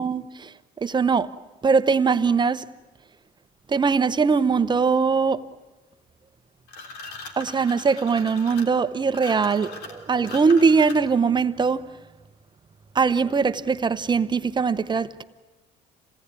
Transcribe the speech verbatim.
Eso no, pero te imaginas, te imaginas si en un mundo, o sea, no sé, como en un mundo irreal, algún día, en algún momento, alguien pudiera explicar científicamente que la,